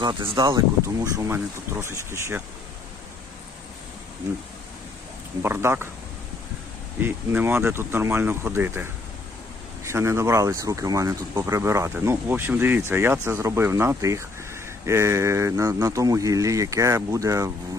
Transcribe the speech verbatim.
Знати здалеку, тому що в мене тут трошечки ще бардак і нема де тут нормально ходити. Ще не добрались руки в мене тут поприбирати. Ну, в общем, дивіться, я це зробив на тих, на, на тому гіллі, яке буде в